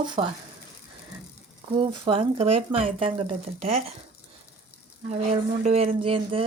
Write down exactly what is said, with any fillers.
கூஃபான் grape மாதிரி தான் கிட்டத்தட்ட அவைகள் மூன்று பேரும் சேர்ந்து